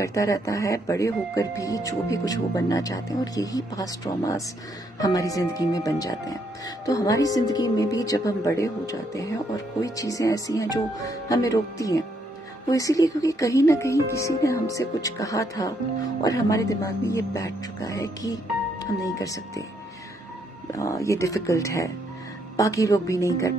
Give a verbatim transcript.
करता रहता है, बड़े होकर भी जो भी कुछ वो बनना चाहते हैं, और यही पास्ट ट्रॉमास हमारी जिंदगी में बन जाते हैं। तो हमारी जिंदगी में भी जब हम बड़े हो जाते हैं और कोई चीजें ऐसी हैं जो हमें रोकती हैं, वो इसीलिए क्योंकि कहीं ना कहीं किसी ने हमसे कुछ कहा था और हमारे दिमाग में ये बैठ चुका है कि हम नहीं कर सकते, ये डिफिकल्ट है, बाकी लोग भी नहीं कर